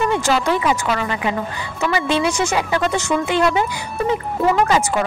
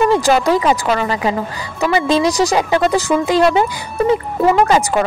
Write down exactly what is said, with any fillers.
তুমি যতই কাজ করো না কেন তোমার দিনের শেষে একটা কথা শুনতেই হবে, তুমি কোনো কাজ করো